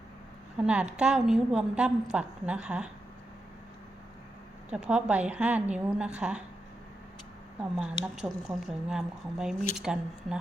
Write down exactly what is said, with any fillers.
ขนาดเก้านิ้วรวมด้ามฝักนะคะเฉพาะใบห้านิ้วนะคะเรามารับชมความสวยงามของใบมีดกันนะ